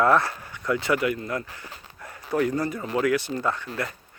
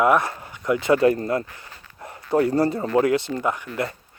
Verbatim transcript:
걸쳐져 있는 또 있는지는 모르겠습니다. 근데